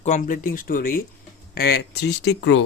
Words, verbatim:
completing story, A Thirsty Crow.